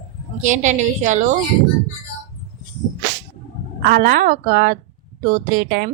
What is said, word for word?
ఇంకేంటండి విషయాలు? అలా ఒక టూ త్రీ టైమ్స్